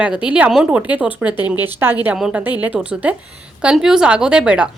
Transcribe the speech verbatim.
ಆಗುತ್ತೆ. ಇಲ್ಲಿ ಅಮೌಂಟ್ ಒಟ್ಟಿಗೆ ತೋರಿಸ್ಬಿಡುತ್ತೆ ನಿಮಗೆ ಎಷ್ಟಾಗಿದೆ ಅಮೌಂಟ್ ಅಂತ ಇಲ್ಲೇ ತೋರಿಸುತ್ತೆ. ಕನ್ಫ್ಯೂಸ್ ಆಗೋದೇ ಬೇಡ.